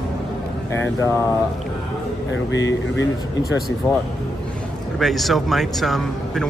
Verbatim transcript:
and uh, it'll be it'll be an interesting fight. What about yourself, mate? Um, been a